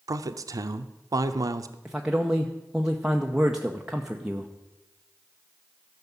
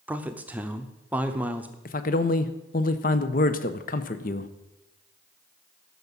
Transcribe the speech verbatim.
Prophetstown, five miles... If I could only, only find the words that would comfort you.